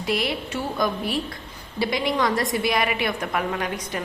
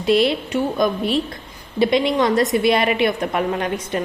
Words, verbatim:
day to a week depending on the severity of the pulmonary stenosis.